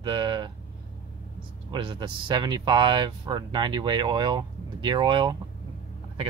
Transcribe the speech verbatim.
the, what is it, the seventy-five or ninety weight oil, the gear oil. I think